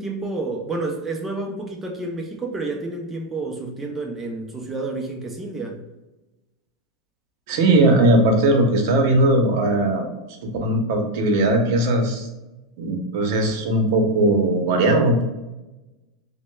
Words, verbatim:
tiempo, bueno, es, es nueva un poquito aquí en México, pero ya tiene un tiempo surtiendo en, en su ciudad de origen, que es India. Sí, a- aparte de lo que estaba viendo, a su compatibilidad de piezas, pues es un poco variado.